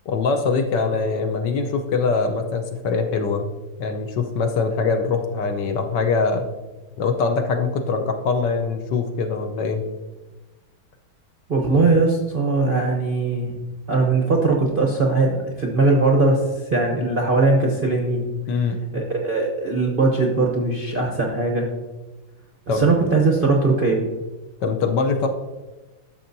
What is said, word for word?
والله يا صديقي، يعني لما نيجي نشوف كده مثلا سفرية حلوة، يعني نشوف مثلا حاجة نروح، يعني لو حاجة، لو انت عندك حاجة ممكن ترجحها لنا، يعني نشوف كده ولا ايه؟ والله يا اسطى، يعني انا من فتره كنت اصلا عايز في دماغي الحوار ده، بس يعني اللي حواليا مكسلني. امم آه، البادجت برضو مش احسن حاجه. بس طب انا كنت عايز يا اسطى اروح تركيا. طب انت البادجت بتاعتك